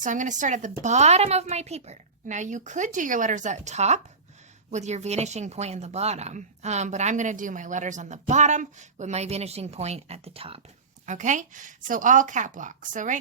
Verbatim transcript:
So I'm going to start at the bottom of my paper. Now you could do your letters at top with your vanishing point in the bottom, um, but I'm going to do my letters on the bottom with my vanishing point at the top. Okay, so all cap lock. So right